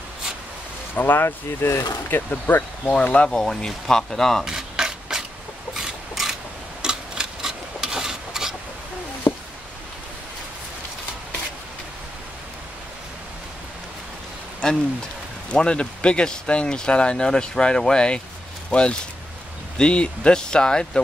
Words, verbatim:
allows you to get the brick more level when you pop it on. And one of the biggest things that I noticed right away was the this side, the